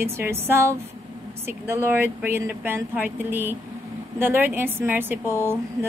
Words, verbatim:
against yourself. Seek the Lord, pray and repent heartily. The Lord is merciful. The